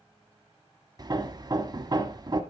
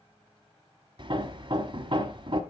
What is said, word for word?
(no speech)